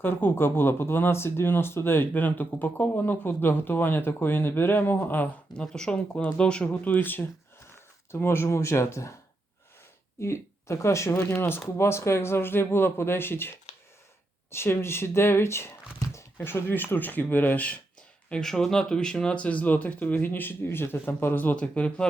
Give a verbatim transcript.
Каркувка була по дванадцять дев'яносто дев'ять, беремо таку паковану, для готування такої не беремо, а на тушонку, на довше готуючи, то можемо взяти. І така сьогодні у нас ковбаска, як завжди, була по десять сімдесят дев'ять, якщо дві штучки береш. А якщо одна, то вісімнадцять злотих, то вигідніше дві взяти, там пару злотих переплатити.